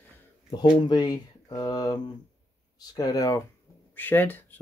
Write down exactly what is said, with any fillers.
the Hornby um, Skodauer shed. So